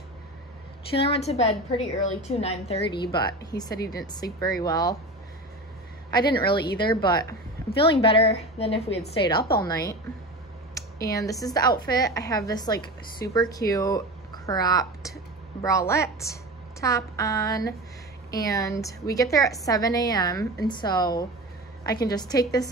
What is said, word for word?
Chandler went to bed pretty early too, nine thirty, but he said he didn't sleep very well. I didn't really either, but I'm feeling better than if we had stayed up all night. And this is the outfit. I have this like super cute cropped bralette top on, and we get there at seven A M and so I can just take this